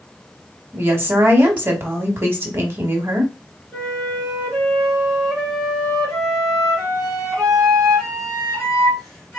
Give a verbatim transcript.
"Yes, sir, I am," said Polly, pleased to think he knew her.